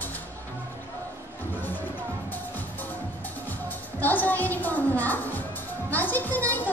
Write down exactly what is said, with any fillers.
登場ユニフォームはマジックナイト